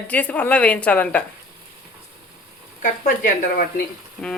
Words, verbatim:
Cut చేసి మళ్ళీ వేయించాలంట. Cut bajji అంటారు వాటిని.